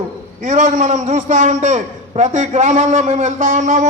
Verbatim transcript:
ఈరోజు మనం చూస్తూ ఉంటే ప్రతి గ్రామంలో మేము వెళ్తా ఉన్నాము.